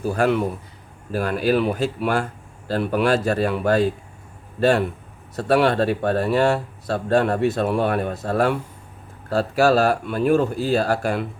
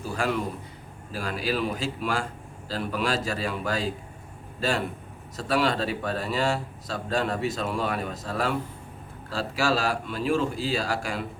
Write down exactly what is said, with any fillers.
Tuhanmu dengan ilmu hikmah dan pengajar yang baik. Dan setengah daripadanya sabda Nabi shallallahu alaihi wasallam tatkala menyuruh ia akan